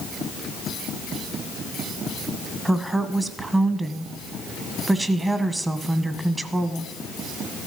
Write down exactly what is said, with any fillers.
Her heart was pounding, but she had herself under control.